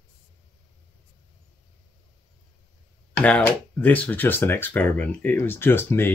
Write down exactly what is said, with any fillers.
Now, this was just an experiment. It was just me